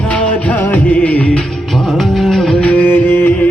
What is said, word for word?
राधा हे